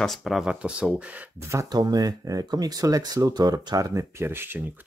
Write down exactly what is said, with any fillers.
sprawa to są dwa tomy komiksu Lex Luthor, Czarny Pierścień,